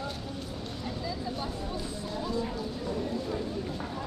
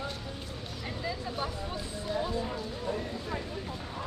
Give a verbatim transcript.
And then the bus was so